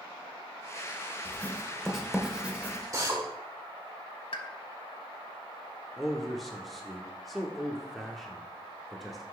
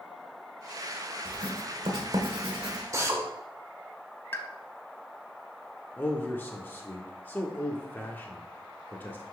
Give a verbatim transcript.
Oh, you're so sweet, so old-fashioned, protested